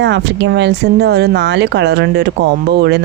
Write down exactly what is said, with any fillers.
African വയൽസിൻ്റെ ഒരു നാല് കളറിൻ്റെ ഒരു കോംബോ കൂടി